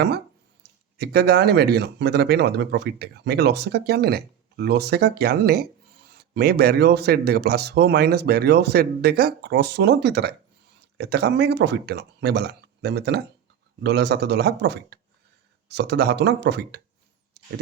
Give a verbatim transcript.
ම එක ගානේ වැඩි වෙනවා. මෙතන පේනවද මේ ප්‍රොෆිට් එක? මේක ලොස් එකක් යන්නේ නැහැ. ලොස් එකක් යන්නේ මේ බැරියර් ඔෆ්සෙට් දෙක ප්ලස් හෝ මයිනස් බැරියර් ඔෆ්සෙට් දෙක ක්‍රොස් වුණොත් විතරයි. එතකම් මේක ප්‍රොෆිට් වෙනවා. මේ බලන්න. දැන් මෙතන ඩොලර් සත දොළහක් ප්‍රොෆිට්. සත දහතුනක් ප්‍රොෆිට්.